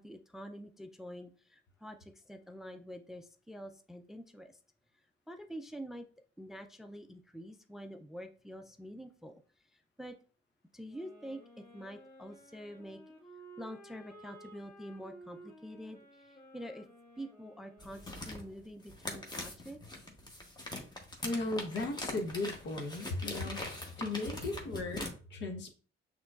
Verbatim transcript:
the autonomy to join projects that align with their skills and interest. Motivation might naturally increase when work feels meaningful, but do you think it might also make long term accountability more complicated? You know, if people are constantly moving between projects? Well, that's a good point. You know, to make it work,